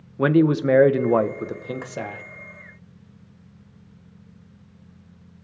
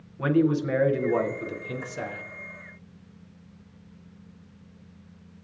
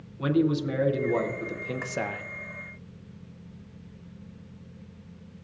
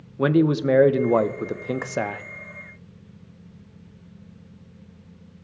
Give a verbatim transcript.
Wendy was married in white with a pink sad.